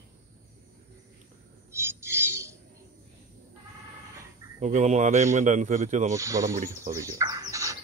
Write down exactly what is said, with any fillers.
നമുക്ക് നമ്മൾ അലൈൻമെൻ്റ് അനുസരിച്ച് നമുക്ക് പടം പിടിക്കാൻ സാധിക്കും.